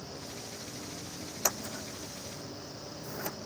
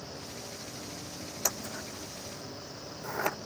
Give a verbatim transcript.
(no speech)